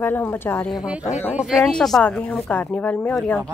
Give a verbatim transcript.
हम बचा रहे हैं वहाँ पर। तो फ्रेंड्स अब आ गए हम कार्निवल में और यहाँ